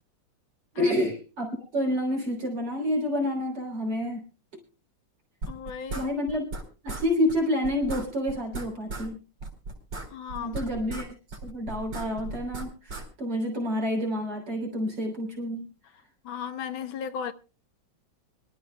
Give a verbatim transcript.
अपना तो इन लोग ने फ्यूचर बना लिया जो बनाना था हमें। वही। भाई मतलब असली फ्यूचर प्लानिंग दोस्तों के साथ ही हो पाती है। हाँ तो जब भी डाउट आ रहा होता है ना, तो मुझे तुम्हारा ही दिमाग आता है कि तुमसे पूछूंगी। हाँ मैंने इसलिए कॉल